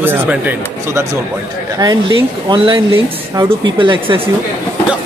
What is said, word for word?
This is maintained, so that's the whole point. Yeah. And link, online links, how do people access you?